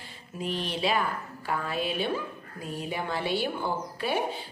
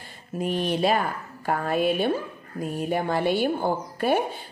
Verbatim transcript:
നീല കായലും നീലമലയും ഒക്കെ